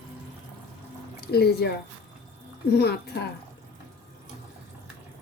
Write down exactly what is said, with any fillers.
লেজা, মাথা।